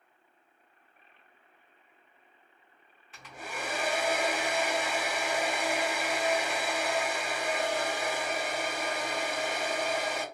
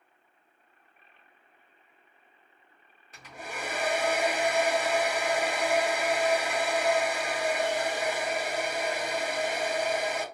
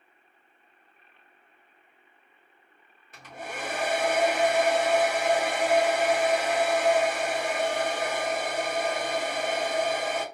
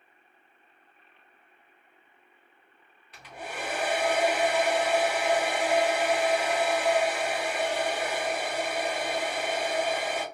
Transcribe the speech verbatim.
(no speech)